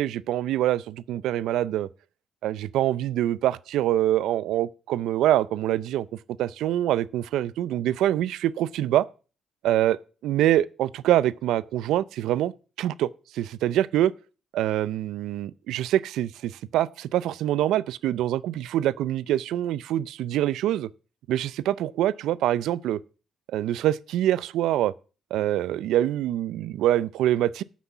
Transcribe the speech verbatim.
j'ai pas envie, voilà, surtout que mon père est malade, heu heu, j'ai pas envie de partir, heu, en en comme, heu, voilà, comme on l'a dit, en confrontation avec mon frère et tout. Donc des fois, oui, je fais profil bas, heu, mais en tout cas avec ma conjointe, c'est vraiment tout le temps. C'est c'est-à-dire que, hem, je sais que c'est c'est c'est pas c'est pas forcément normal parce que dans un couple, il faut de la communication, il faut de se dire les choses, mais je sais pas pourquoi, tu vois? Par exemple, heu, ne serait-ce qu'hier soir, heu, il y a eu, voilà, une problématique